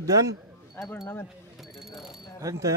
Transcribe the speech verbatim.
جدا. انت